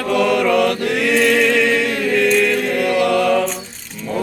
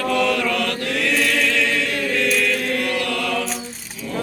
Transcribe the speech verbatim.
породила,